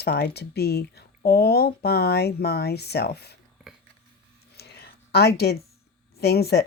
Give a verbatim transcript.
satisfied to be all by myself. I did things that